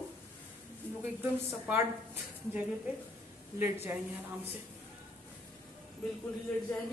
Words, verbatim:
लोग एकदम सपाट जगह पे लेट जाएंगे, आराम से बिल्कुल ही लेट जाएंगे।